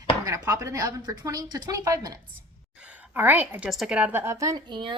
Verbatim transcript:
And we're gonna pop it in the oven for twenty to twenty-five minutes. All right, I just took it out of the oven and